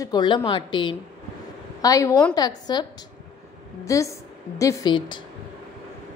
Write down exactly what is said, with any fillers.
கொள்ள மாட்டேன். I won't accept this defeat.